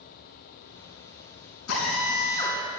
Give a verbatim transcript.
(no speech)